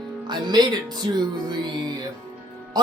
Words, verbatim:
I made it to the